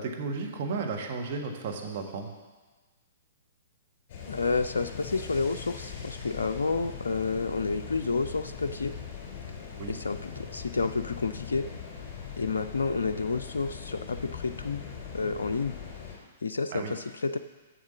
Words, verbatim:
La technologie, comment elle a changé notre façon d'apprendre? Euh, ça va se passer sur les ressources, parce qu'avant, euh, on avait plus de ressources papier. Oui, c'est un peu- c'était un peu plus compliqué. Et maintenant, on a des ressources sur à peu près tout euh, en ligne. Et ça, Ah ça oui. facilite la tâche.